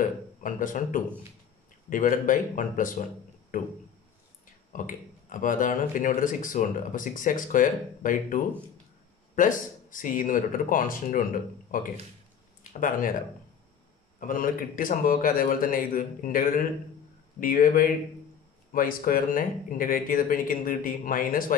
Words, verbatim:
one plus one two divided by one plus one two. Okay, അപ്പോൾ അതാണ്. പിന്നെ ഇവിടെ ഒരു സിക്സും ഉണ്ട്. അപ്പോൾ six X square by two plus C എന്ന് പറഞ്ഞിട്ടൊരു കോൺസ്റ്റൻറ്റും ഉണ്ട്. ഓക്കെ, അപ്പോൾ പറഞ്ഞുതരാം. അപ്പോൾ നമ്മൾ കിട്ടിയ സംഭവമൊക്കെ അതേപോലെ തന്നെ ഇത് integral D Y by Y സ്ക്വയറിനെ integrate ചെയ്തപ്പോൾ എനിക്ക് എന്ത് കിട്ടി? മൈനസ്